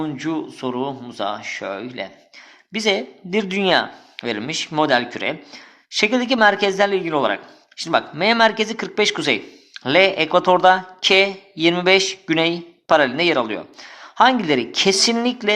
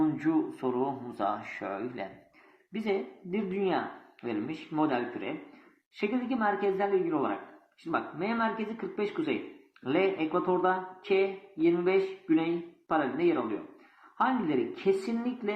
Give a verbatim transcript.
onuncu sorumuza şöyle. Bize bir dünya verilmiş, model küre. Şekildeki merkezlerle ilgili olarak. Şimdi bak, M merkezi kırk beş kuzey. L ekvatorda, K yirmi beş güney paralelinde yer alıyor. Hangileri kesinlikle